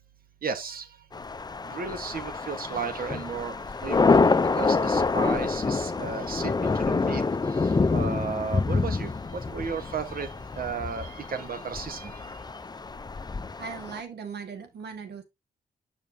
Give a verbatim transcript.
Yes, grilled seafood feels lighter and more flavorful because the spices uh, seep into the meat. Uh, what about you? What's your favorite uh, ikan bakar season? I like the Manado, Manado